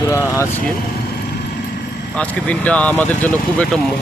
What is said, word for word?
আজকে আজকে দিনটা আমাদের জন্য খুব একটা